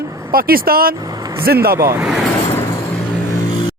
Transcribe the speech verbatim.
पाकिस्तान जिंदाबाद।